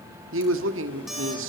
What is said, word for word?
He was looking at me